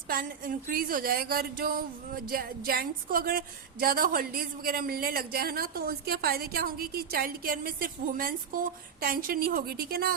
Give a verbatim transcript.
Span increase हो जाए। अगर जो जेंट्स को अगर ज़्यादा हॉलीडेज वगैरह मिलने लग जाए है ना, तो उसके फ़ायदे क्या होंगे कि चाइल्ड केयर में सिर्फ वुमेन्स को टेंशन नहीं होगी, ठीक है ना।